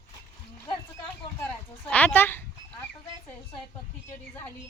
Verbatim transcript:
घरचं काम कोण करायचं? आता आता जायचंय स्वयंपाक, खिचडी झाली,